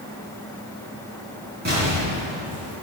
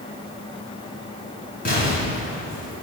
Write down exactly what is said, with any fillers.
(no speech)